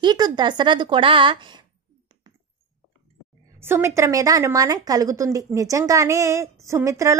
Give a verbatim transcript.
ఇటు దశరథ్ కూడా సుమిత్ర మీద అనుమానం కలుగుతుంది. నిజంగానే సుమిత్రలో